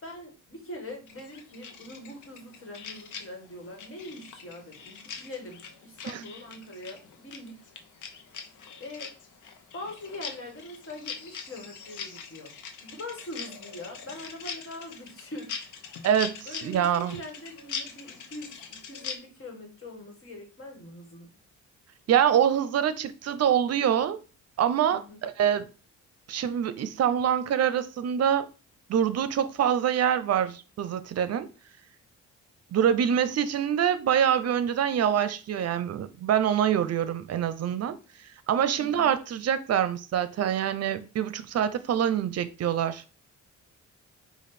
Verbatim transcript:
Ben bir kere dedim ki bu hızlı tren, hızlı tren diyorlar. Neymiş ya dedim. Binelim İstanbul'un Ankara'ya bindik. E, bazı yerlerde mesela yetmiş kilometreye gidiyor. Bu nasıl hızlı ya? Ben arabayla daha hızlı gidiyorum. Evet böyle ya. iki yüz iki yüz elli kilometre olması gerekmez mi hızın? Ya o hızlara çıktığı da oluyor. Ama e, şimdi İstanbul Ankara arasında durduğu çok fazla yer var hızlı trenin. Durabilmesi için de bayağı bir önceden yavaşlıyor yani ben ona yoruyorum en azından. Ama şimdi artıracaklarmış zaten yani bir buçuk saate falan inecek diyorlar.